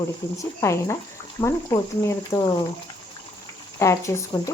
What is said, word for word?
ఉడికించి పైన మనం కొత్తిమీరతో యాడ్ చేసుకుంటే